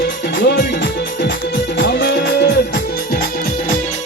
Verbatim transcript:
Glory.